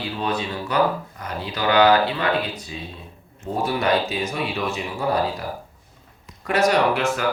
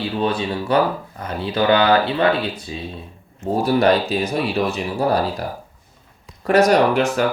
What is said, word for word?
이루어지는 건 아니더라 이 말이겠지. 모든 나이대에서 이루어지는 건 아니다. 그래서 연결사가